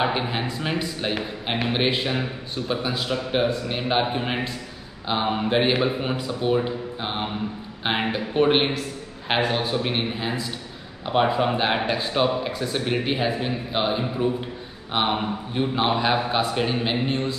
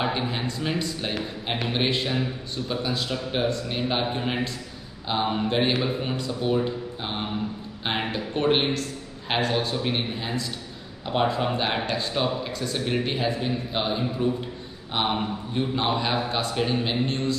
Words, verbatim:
art enhancements like enumeration, super constructors, named arguments, um, variable font support, um, and code links has also been enhanced. Apart from that, desktop accessibility has been uh, improved. Um, you now have cascading menus